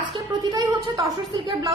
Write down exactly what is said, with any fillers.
আজকে প্রতিটাই হচ্ছে তসর সিল্কের ব্লাউজ।